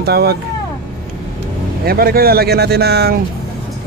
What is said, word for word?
Tawag. Ayan pare ko, lalagyan natin ng